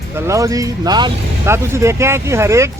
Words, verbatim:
ਤਾਂ ਲਓ ਜੀ ਨਾਲ ਤਾਂ ਤੁਸੀਂ ਦੇਖਿਆ ਕਿ ਹਰੇਕ